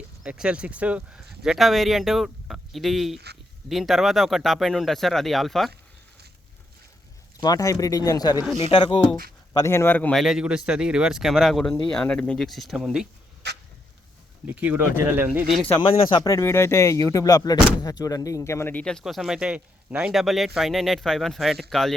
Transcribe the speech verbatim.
XL six Zeta variant. ఇది దీని తర్వాత ఒక టాప్ ఎండ్ ఉంటుంది సార్, అది alpha smart hybrid engine sir. ఇది లీటర్కు పదిహేను వరకు మైలేజ్ కూడా ఇస్తుంది. రివర్స్ కెమెరా కూడా ఉంది, ఆండ్రాయిడ్ మ్యూజిక్ సిస్టమ్ ఉంది, డిక్కీ కూడా ఒరిజినల్ ఉంది. దీనికి సంబంధించిన సపరేట్ వీడియో అయితే యూట్యూబ్లో అప్లోడ్ చేస్తే సార్ చూడండి. ఇంకేమైనా డీటెయిల్స్ కోసం అయితే nine double eight five nine eight five one five ఎయిట్కి కాల్